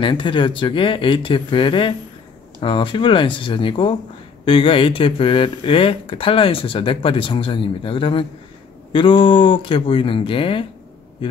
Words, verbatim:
엔테리어 쪽에 에이티에프엘의 어, 피블라인 수전이고, 여기가 에이티에프엘의 그 탈라인 수전, 넥바디 정선입니다. 그러면 이렇게 보이는 게